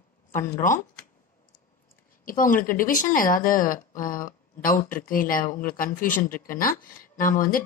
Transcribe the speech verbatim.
பண்ணுறோம். இப்போ உங்களுக்கு டிவிஷனில் ஏதாவது டவுட் இருக்குது இல்லை உங்களுக்கு கன்ஃபியூஷன் இருக்குன்னா நாம் வந்து